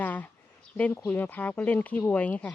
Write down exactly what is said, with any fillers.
เล่นขุยมะพร้าวก็เล่นขี้วัวอย่างนี้ค่ะ